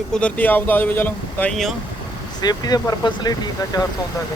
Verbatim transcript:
ਕੁਦਰਤੀ ਆਫਤ ਆ ਜਾਵੇ ਚਲੋ ਤਾਂ ਹੀ ਆ ਸੇਫਟੀ ਦੇ ਪਰਪਸ ਲਈ ਠੀਕ ਆ ਚਾਰ ਸੌ ਦਾ